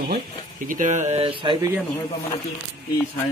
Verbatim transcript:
নহয়, সেইকেইটা চাইবেৰিয়া নহয় বা মানে কি এই